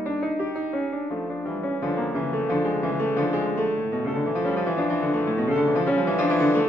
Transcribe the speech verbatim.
(no speech)